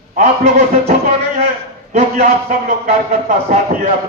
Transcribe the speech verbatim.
आप लोगों से छुपा नहीं है, क्योंकि आप सब लोग कार्यकर्ता साथी है।